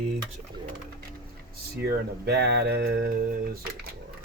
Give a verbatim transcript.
or Sierra Nevadas or